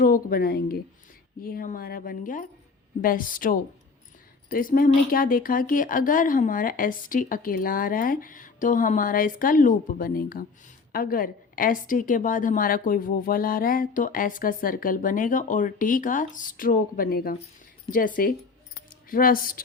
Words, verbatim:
Stroke बनाएंगे। ये हमारा बन गया बेस्टो। तो इसमें हमने क्या देखा कि अगर हमारा एस टी अकेला आ रहा है तो हमारा इसका लूप बनेगा। अगर एस टी के बाद हमारा कोई वोवल आ रहा है तो एस का सर्कल बनेगा और टी का स्ट्रोक बनेगा। जैसे रस्ट,